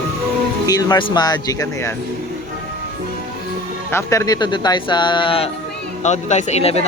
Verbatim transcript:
Kilmar's Magic, ano yan? After nito doon tayo sa oh, doon tayo sa eleven